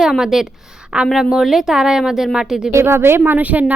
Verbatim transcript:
আমাদের আমরা মরলে তারাই আমাদের মাটি দিবে। এভাবে মানুষের